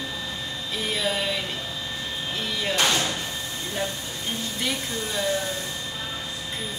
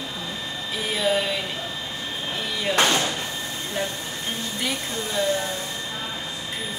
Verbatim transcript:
Et, euh, et euh, l'idée que, euh, que